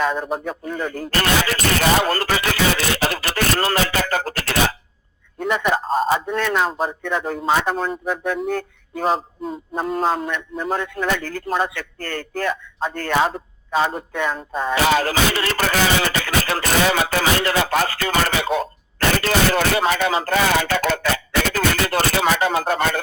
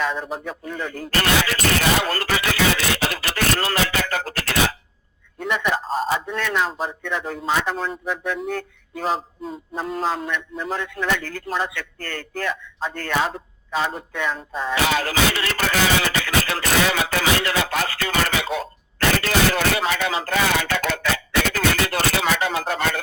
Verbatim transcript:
ಅದ್ರ ಬಗ್ಗೆ ಫುಲ್ ಈಗ ಒಂದು ಪ್ರಶ್ನೆ ಕೇಳಿದ್ರಿ, ಅದ್ರ ಜೊತೆ ಇನ್ನೊಂದು ಅರ್ಥ ಆಗ್ತಾ ಕೂತಿದ್ದೀರಾ? ಇಲ್ಲ ಸರ್, ಅದನ್ನೇ ನಾವು ಬರ್ತಿರೋದು. ಈ ಮಾಟ ಮಂತ್ರದಲ್ಲಿ ಇವಾಗ ನಮ್ಮ ಮೆಮೊರೀಸ್ ನೆಲ್ಲ ಡಿಲೀಟ್ ಮಾಡೋ ಶಕ್ತಿ ಐತಿ, ಅದು ಯಾವ್ದಕ್ ಆಗುತ್ತೆ ಅಂತ. ಅದು ಮೈಂಡ್ ರೀಪ್ರೊಗ್ರಾಮಿಂಗ್ ಟೆಕ್ನಿಕ್ ಅಂತಿದೆ. ಮತ್ತೆ ಮೈಂಡ್ ಅನ್ನ ಪಾಸಿಟಿವ್ ಮಾಡ್ಬೇಕು. ನೆಗೆಟಿವ್ ಆಗಿರೋರಿಗೆ ಮಾಟ ಮಂತ್ರ ಅಂಟ ಕೊಡುತ್ತೆ, ನೆಗೆಟಿವ್ ಇಲ್ಲಿದ್ದವರಿಗೆ ಮಾಟ ಮಂತ್ರ ಮಾಡಿದ್ರೆ